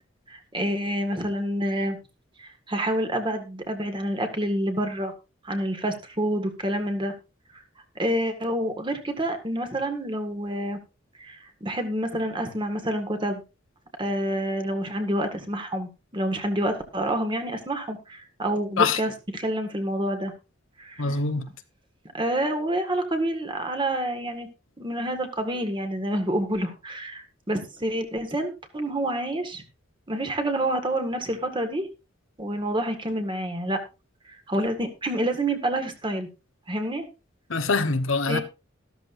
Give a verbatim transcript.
إيه مثلا، آه، هحاول ابعد ابعد عن الاكل اللي بره، عن الفاست فود والكلام من ده. إيه وغير كده ان مثلا لو آه، بحب مثلا اسمع مثلا كتب. آه لو مش عندي وقت اسمعهم، لو مش عندي وقت اقراهم يعني اسمعهم، او صح. بودكاست بيتكلم في الموضوع ده. مظبوط. آه وعلى قبيل على يعني من هذا القبيل يعني زي ما بيقولوا. بس الإنسان طول ما هو عايش مفيش حاجة اللي هو هطور من نفسي الفترة دي والموضوع هيكمل معايا يعني، لا. هو لازم لازم يبقى لايف ستايل. فاهمني؟ انا فاهمك اه. انا إيه؟